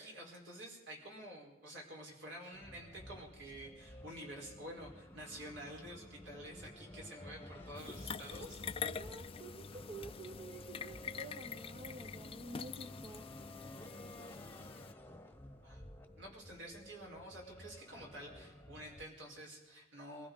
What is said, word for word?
O sea, entonces hay como, o sea, como si fuera un ente como que universal, bueno, nacional de hospitales aquí que se mueve por todos los estados. No, pues tendría sentido, ¿no? O sea, ¿tú crees que como tal un ente entonces no